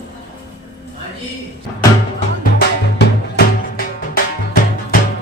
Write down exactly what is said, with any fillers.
(no speech)